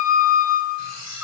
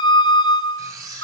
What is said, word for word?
(no speech)